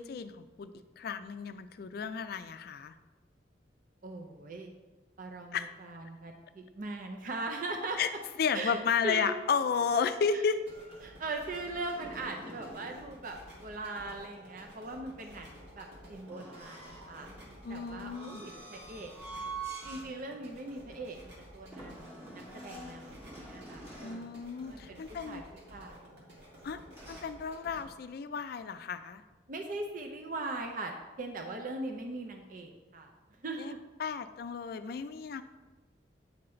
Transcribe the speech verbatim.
จีนของคุณอีกครั้งหนึ่งเนี่ยมันคือเรื่องอะไรอะคะโอ้ยปรมาจารย์นัทธิมานค่ะเสียงแบบมาเลยอะโอ้ยเออชื่อเรื่องมันอาจจะแบบว่าดูแบบโบราณอะไรอย่างเงี้ยเพราะว่ามันเป็นหนังแบบจีนโบราณค่ะแต่ว่าโอ้ยพระเอกจริงๆเรื่องนี้ไม่มีพระเอกแต่ตัวนางนักแสดงนำนะคะมันเป็นผู้ชายผู้ชายอ่ะมันเป็นเรื่องราวซีรีส์วายเหรอคะไม่ใช่ซีรีส์วายค่ะเพียงแต่ว่าเรื่องนี้ไม่มีนางเอกค่ะแปลกจังเลยไม่มีนาง